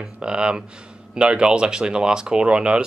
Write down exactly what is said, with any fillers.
Um, no goals actually in the last quarter, I noticed.